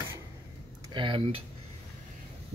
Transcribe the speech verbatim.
And